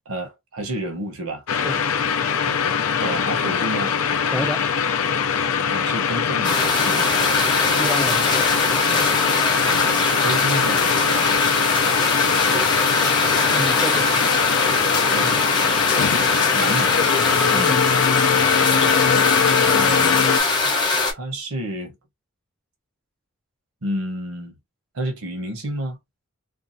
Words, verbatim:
呃，还是人物是吧？对。呃，他所是活的。呃，是真正的西方人。他是，嗯，他是体育明星吗？